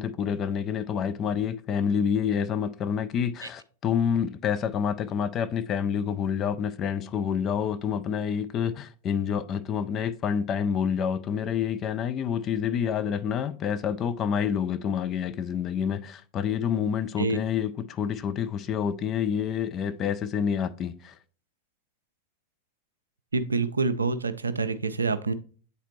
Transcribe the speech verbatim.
से पूरे करने के, नहीं तो भाई तुम्हारी एक फैमिली भी है। ये ऐसा मत करना कि तुम पैसा कमाते-कमाते अपनी फैमिली को भूल जाओ, अपने फ्रेंड्स को भूल जाओ, तुम अपना एक एन्जॉ तुम अपना एक फन टाइम भूल जाओ। तो मेरा यही कहना है कि वो चीज़ें भी याद रखना, पैसा तो कमा ही लोगे तुम आगे जाके ज़िंदगी में, पर ये जो मोमेंट्स होते जी। हैं, ये कुछ छोटी-छोटी खुशियाँ होती हैं, ये अ, पैसे से नहीं आती। जी, बिल्कुल, बहुत अच्छा तरीके से आपने